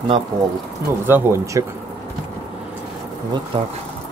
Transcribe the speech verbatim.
на пол, ну, в загончик. Вот так.